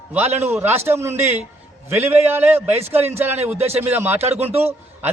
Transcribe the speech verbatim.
వాళ్ళను రాష్ట్రం నుండి వెలివేయాలి, బహిష్కరించాలనే ఉద్దేశం మీద మాట్లాడుకుంటూ